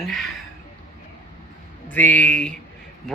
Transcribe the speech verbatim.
The